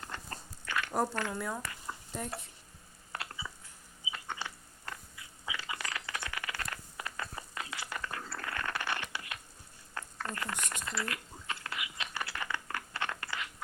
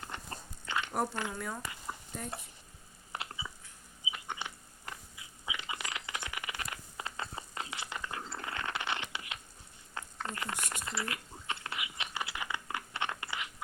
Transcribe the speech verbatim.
Hop, on en met un. Tac. On construit.